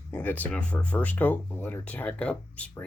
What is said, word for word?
I think that's enough for a first coat. We'll let her tack up, spray